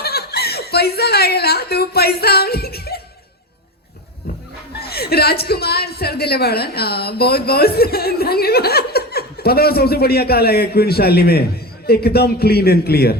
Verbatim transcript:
पैसा लागेला तो पैसा राजकुमार सर दिले बड़न बहुत बहुत धन्यवाद। पता सबसे बढ़िया क्या लगा क्वीन शालिनी में, एकदम क्लीन एंड क्लियर।